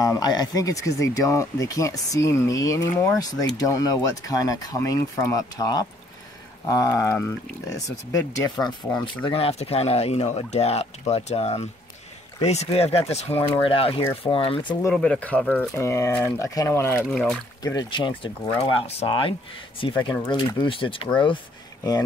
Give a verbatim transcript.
Um, I, I think it's because they don't, they can't see me anymore, so they don't know what's kind of coming from up top. Um, so it's a bit different for them, so they're going to have to kind of, you know, adapt. But um, basically I've got this horn word out here for them. It's a little bit of cover, and I kind of want to, you know, give it a chance to grow outside, see if I can really boost its growth.